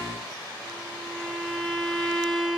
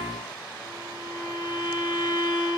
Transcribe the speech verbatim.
(no speech)